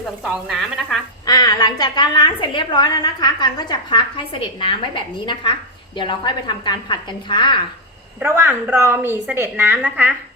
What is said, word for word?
สองสองน้ำนะคะอ่าหลังจากการล้างเสร็จเรียบร้อยแล้วนะคะการก็จะพักให้เสด็จน้ำไว้แบบนี้นะคะเดี๋ยวเราค่อยไปทำการผัดกันค่ะระหว่างรอหมี่เสด็จน้ำนะคะ